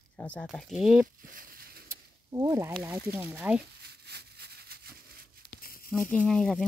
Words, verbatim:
สาวๆก็เก็บโอ้หลายหลายพี่น้องหลายไม่ยังไงค่ะพี่